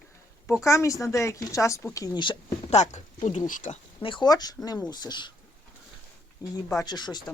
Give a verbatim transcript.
Покамість на деякий час спокійніше. Так, подружка, не хочеш, не мусиш. Її бачиш щось там